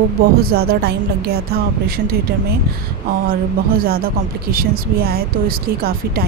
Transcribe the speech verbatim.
बहुत ज़्यादा टाइम लग गया था ऑपरेशन थिएटर में और बहुत ज़्यादा कॉम्प्लिकेशंस भी आए, तो इसलिए काफ़ी टाइम